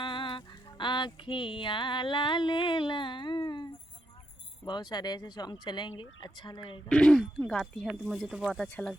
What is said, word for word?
आँखिया लालेला। बहुत सारे ऐसे सॉन्ग चलेंगे, अच्छा लगेगा। गाती हैं तो मुझे तो बहुत अच्छा लगता है।